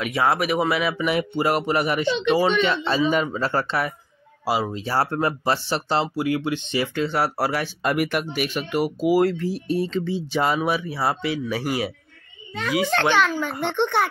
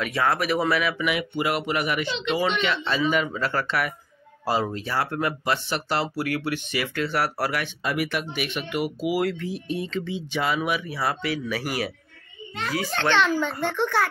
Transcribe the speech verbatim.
और यहाँ पे देखो मैंने अपना पूरा का पूरा घर स्टोन के अंदर रख रखा है और यहाँ पे मैं बच सकता हूँ पूरी पूरी सेफ्टी के साथ। और गाइस अभी तक देख सकते हो कोई भी एक भी जानवर यहाँ पे नहीं है। ये